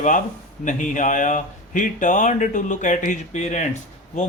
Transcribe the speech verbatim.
जवाब नहीं आया। ही turned to look at his parents, वो